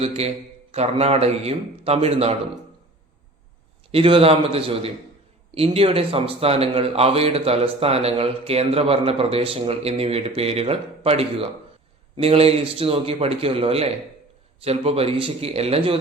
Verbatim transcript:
ഇതൊക്കെ കർണാടകയും തമിഴ്നാടും. ഇരുപതാമത്തെ ചോദ്യം, ഇന്ത്യയുടെ സംസ്ഥാനങ്ങൾ, അവയുടെ തലസ്ഥാനങ്ങൾ, കേന്ദ്രഭരണ പ്രദേശങ്ങൾ എന്നിവയുടെ പേരുകൾ പഠിക്കുക. നിങ്ങൾ ഈ ലിസ്റ്റ് നോക്കി പഠിക്കുമല്ലോ അല്ലേ? ചിലപ്പോൾ പരീക്ഷയ്ക്ക് എല്ലാം ചോദിക്കും.